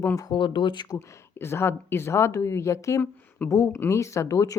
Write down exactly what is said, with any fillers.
в холодочку і згадую, яким був мій садочок.